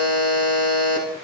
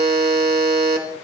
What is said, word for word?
(no speech)